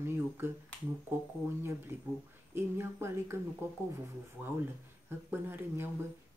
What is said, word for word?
mi yo ke nukɔkɔwo nye blibo e miakpɔ ale ke nukɔkɔ vovovoawo le hekpena ɖe miawo be